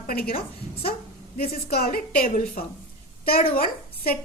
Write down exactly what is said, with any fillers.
பண்ணிக்கிறோம். So this is called a table form. Third one, set